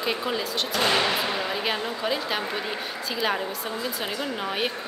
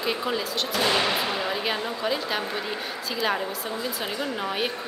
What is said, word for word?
che con le associazioni dei consumatori che hanno ancora il tempo di siglare questa convenzione con noi e